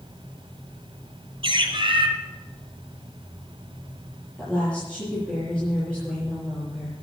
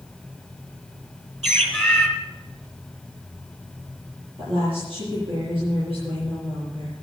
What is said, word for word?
At last, she could bear his nervous way no longer.